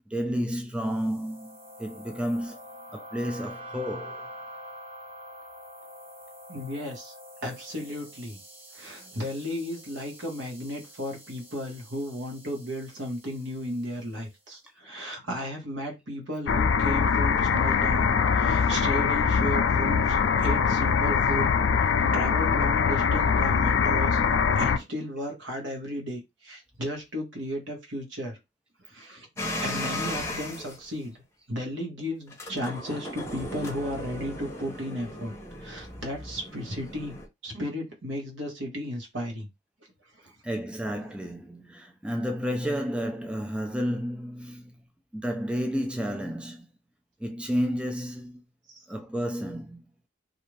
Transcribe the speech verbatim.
Delhi is strong, it becomes a place of hope. Yes, absolutely. Delhi is like a magnet for people who want to build something new in their lives. I have met people who came from small town, stayed in shared rooms, ate simple food, traveled long distance by metros, and still work hard every day just to create a future. And many of them succeed. Delhi gives chances to people who are ready to put in effort. That sp- city spirit makes the city inspiring. Exactly. And the pressure that uh, hustle, that daily challenge, it changes a person.